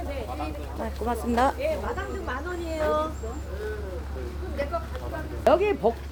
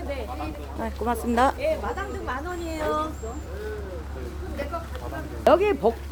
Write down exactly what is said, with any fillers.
네, 고맙습니다. 예, 마당 좀 만 원이에요. 여기 복